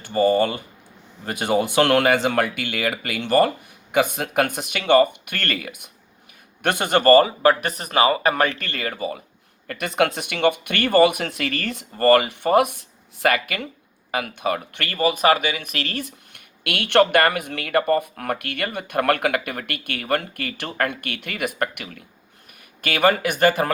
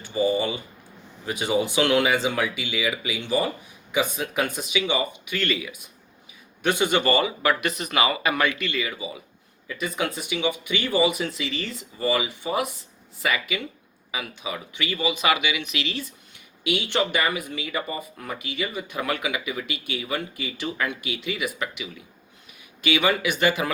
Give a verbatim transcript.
wall, which is also known as a multi-layered plane wall, consisting of three layers. This is a wall, but this is now a multi-layered wall. It is consisting of three walls in series, wall first, second and third. Three walls are there in series. Each of them is made up of material with thermal conductivity K one, K two and K three respectively. K one is the thermal